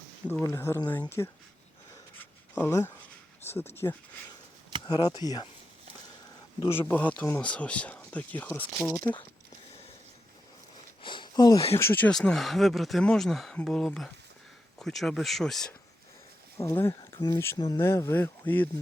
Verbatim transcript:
Доволі гарненькі. Але все-таки град є. Дуже багато у нас ось таких розколотих. Але, якщо чесно, вибрати можна було б хоча б щось. Але економічно невигідно.